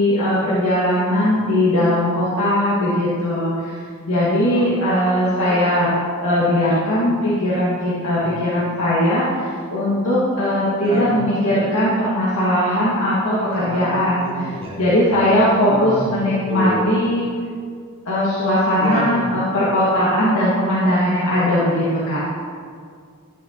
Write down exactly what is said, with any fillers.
Eee, perjalanan di dalam kota begitu. Jadi, eee, saya, eee, biarkan pikiran kit eee, pikiran saya untuk, eee, tidak memikirkan permasalahan atau pekerjaan. Jadi saya fokus menikmati, eee, suasana, eee, perkotaan dan pemandangan yang ada begitu, Kak.